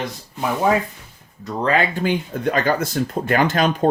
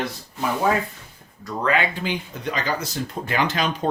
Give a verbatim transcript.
My wife dragged me. I got this in downtown Port.